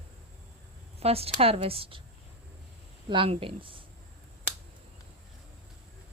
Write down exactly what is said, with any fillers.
First harvest long beans.